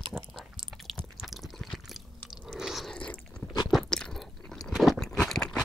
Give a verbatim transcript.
(no speech)